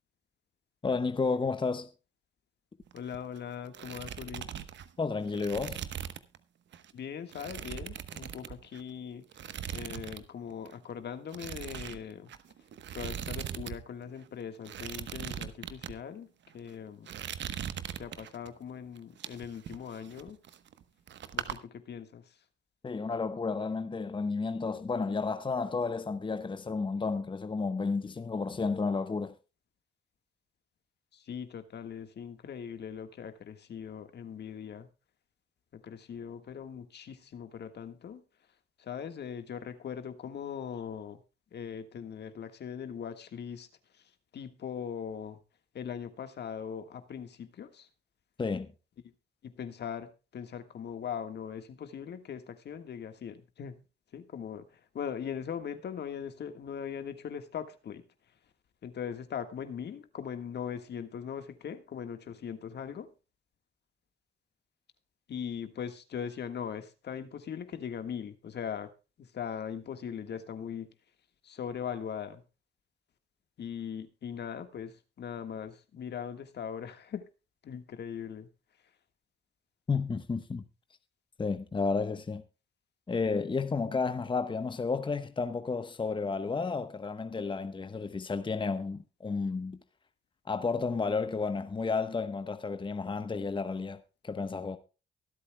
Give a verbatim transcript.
Hola Nico, ¿cómo estás? Hola, hola, ¿cómo vas, Juli? Todo tranquilo, ¿y vos? Bien, ¿sabes? Bien. Un poco aquí eh, como acordándome de toda esta locura con las empresas de inteligencia artificial que, um, que ha pasado como en, en el último año. No sé tú qué piensas. Sí, una locura, realmente rendimientos, bueno, y arrastraron a todo el S and P a crecer un montón, creció como veinticinco por ciento, una locura. Sí, total, es increíble lo que ha crecido Nvidia. Ha crecido, pero muchísimo, pero tanto. ¿Sabes? Eh, yo recuerdo como eh, tener la acción en el watchlist tipo el año pasado a principios Sí, y, y pensar, pensar como, wow, no, es imposible que esta acción llegue a cien. ¿Sí? Como, bueno, y en ese momento no habían, este- no habían hecho el stock split. Entonces estaba como en mil, como en novecientos no sé qué, como en ochocientos algo. Y pues yo decía, no, está imposible que llegue a mil, o sea, está imposible, ya está muy sobrevaluada. Y, y nada, pues nada más, mira dónde está ahora. Increíble. sí, la verdad que sí. Eh, y es como cada vez más rápido, no sé, ¿vos crees que está un poco sobrevaluada o que realmente la inteligencia artificial tiene un, un aporta un valor que, bueno, es muy alto en contraste a lo que teníamos antes y es la realidad? ¿Qué pensás vos?